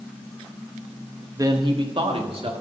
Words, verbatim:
Then he bethought himself